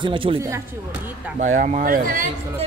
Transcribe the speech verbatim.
Sin la chulita. Sin la chulita. Vaya, vamos a ver.